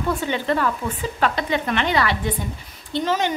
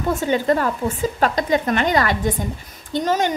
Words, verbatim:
ஆப்போசிட்டில் இருக்கிறது ஆப்போசிட், பக்கத்தில் இருக்கிறதுனால இது அட்ஜசன்ட். இன்னொன்று